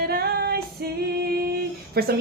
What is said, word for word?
I see. For some